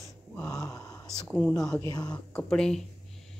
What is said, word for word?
वाह सुकून आ गया। कपड़े